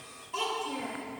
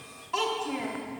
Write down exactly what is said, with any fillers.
Enter.